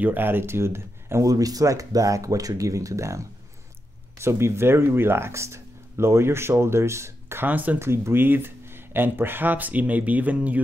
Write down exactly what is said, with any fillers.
your attitude and will reflect back what you're giving to them. So be very relaxed. Lower your shoulders, constantly breathe, and perhaps it may be even